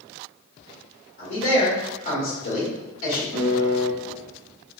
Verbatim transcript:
I'll be there, promised Billy, as she